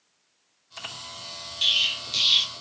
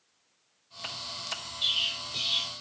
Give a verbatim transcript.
(no speech)